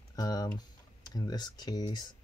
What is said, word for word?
Um, in this case,